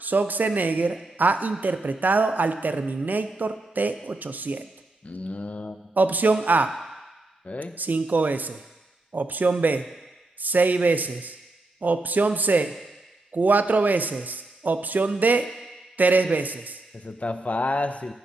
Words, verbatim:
Schwarzenegger ha interpretado al Terminator T ochenta y siete? No. Opción A, ¿Eh? cinco veces. Opción B, seis veces. Opción C, cuatro veces. Opción D, tres veces. Eso está fácil.